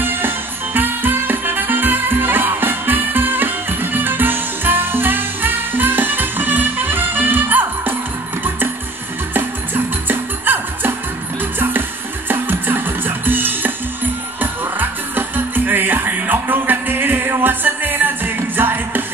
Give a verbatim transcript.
อยากให้น้องดูกันดีๆว่าฉันนี่น่าจริงใจ